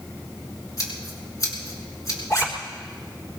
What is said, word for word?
(no speech)